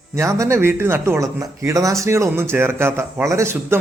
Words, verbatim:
ഞാൻ തന്നെ വീട്ടിൽ നട്ടു വളർത്തുന്ന കീടനാശിനികളൊന്നും ചേർക്കാത്ത വളരെ ശുദ്ധ